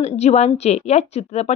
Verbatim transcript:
जीवांचे या चित्रपट